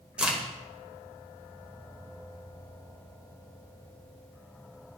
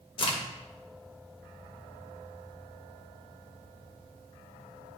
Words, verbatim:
(no speech)